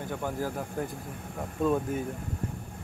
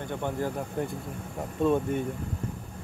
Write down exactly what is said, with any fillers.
A gente apanhou da frente da Pro Adeia.